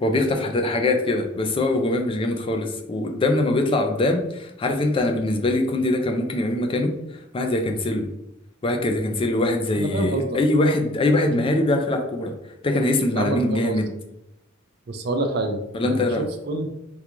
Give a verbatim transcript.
هو بيخطف حاجات حاجات كده، بس هو هجوميا مش جامد خالص، وقدام لما بيطلع قدام. عارف انت، انا بالنسبه لي كوندي ده كان ممكن يبقى مكانه واحد زي كانسيلو. واحد زي كانسيلو، واحد زي انا فاهم قصدك. اي واحد اي واحد مهاري بيعرف يلعب كوره، ده كان هيسند مع فاهمك لامين فاهم قصدك. جامد. بس هقول لك حاجه، ولا انت ايه انا بشوف رايك؟ كل